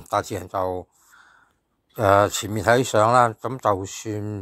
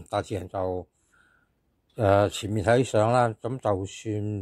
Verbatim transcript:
大自然就誒、呃、前面睇相啦，咁就算